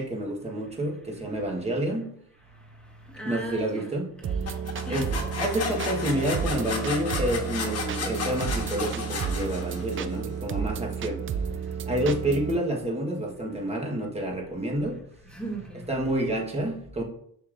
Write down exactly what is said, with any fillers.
que me gusta mucho, que se llama Evangelion. No sé si lo has visto. Okay. Hace cosas similares con Evangelion, pero es el tema psicológico que lleva Evangelion, ¿no? Es como más acción. Hay dos películas, la segunda es bastante mala, no te la recomiendo. Está muy gacha.